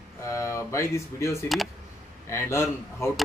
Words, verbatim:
uh, buy this video series and learn how to